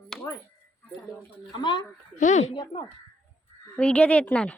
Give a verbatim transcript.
అమ్మా వీడియో తీస్తున్నాను.